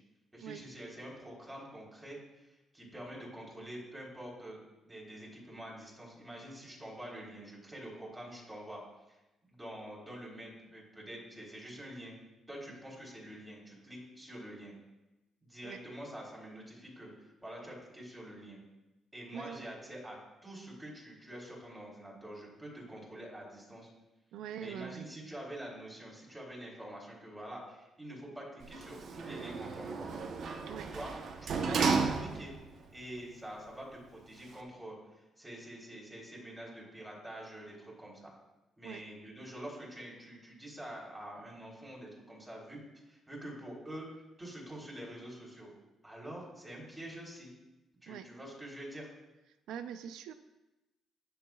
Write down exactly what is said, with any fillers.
Le fiche Oui, logiciel, c'est un programme concret qui permet de contrôler peu importe euh, des, des équipements à distance. Imagine si je t'envoie le lien, je crée le programme, je t'envoie dans, dans le mail, peut- peut-être c'est c'est juste un lien. Toi, tu penses que c'est le lien, tu cliques sur le lien. oui, Directement, ça, ça me notifie que voilà, tu as cliqué sur le lien. Et moi, j'ai oui, accès à tout ce que tu, tu as sur ton ordinateur. Je peux te contrôler à distance. oui, Mais oui, imagine oui. si tu avais la notion, si tu avais l'information que voilà, il ne faut pas cliquer sur tous les liens qu'on t'envoie. Tu Oui. vois, tu peux même pas cliquer et ça, ça va te protéger contre ces, ces, ces, ces- ces menaces de piratage, des trucs comme ça. Oui. Mais de nos jours, lorsque tu, tu, tu dis ça à un enfant, des trucs comme ça, vu, vu que pour eux, tout se trouve sur les réseaux sociaux, alors c'est un piège aussi. Tu, tu Ouais. vois ce que je veux dire? Ah, mais c'est sûr.